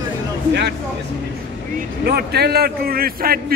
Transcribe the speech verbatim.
Yeah. No, tell her to recite.